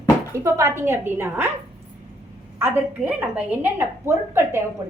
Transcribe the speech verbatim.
இப்போ பார்த்தீங்க அப்படின்னா அதற்கு நம்ம என்னென்ன பொருட்கள் தேவைப்படுது